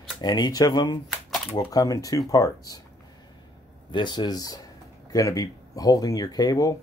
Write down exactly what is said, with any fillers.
And each of them will come in two parts. This is going to be holding your cable,